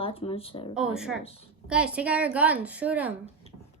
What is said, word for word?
Watch my service. Oh, sharks. Guys, take out your guns. Shoot him.